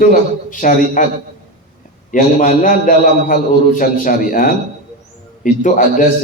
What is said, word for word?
Itulah syariat, yang mana dalam hal urusan syariat itu ada